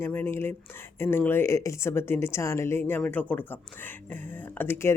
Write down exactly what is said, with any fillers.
ഞാൻ വേണമെങ്കിൽ നിങ്ങൾ എലിസബത്തിൻ്റെ ചാനൽ ഞാൻ വീട്ടിൽ കൊടുക്കാം. അതിൽ കയറി